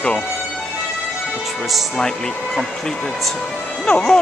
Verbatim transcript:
which was slightly completed. No, wrong.